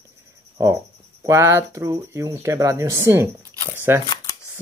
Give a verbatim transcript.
Ó, quatro e um quebradinho, cinco, tá certo?